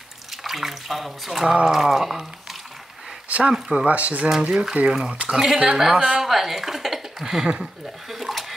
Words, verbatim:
ああ、シャンプーは自然流っていうのを使っています。